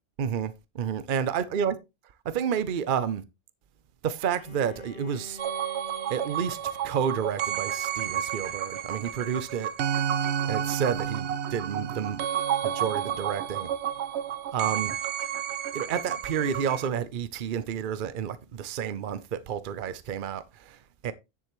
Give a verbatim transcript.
Mhm, mhm, and I you know, I think maybe, um, the fact that i it was at least co-directed by Steven Spielberg. I mean, he produced it, and it's said that he did m the majority of the directing. Um, you know, at that period, he also had E.T. in theaters in, like, the same month that Poltergeist came out, a